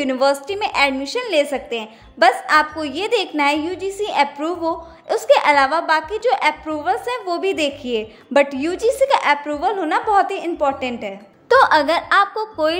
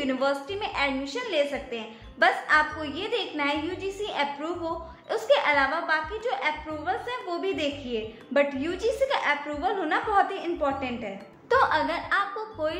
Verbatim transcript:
University में admission ले सकते हैं। बस आपको ये देखना है यूजीसी अप्रूव हो, उसके अलावा बाकी जो अप्रूवल्स हैं वो भी देखिए, बट यूजीसी का अप्रूवल होना बहुत ही इम्पोर्टेंट है। तो अगर आपको कोई